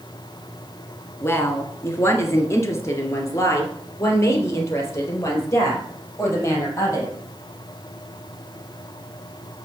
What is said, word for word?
Well, if one isn't interested in one's life, one may be interested in one's death, or the manner of it.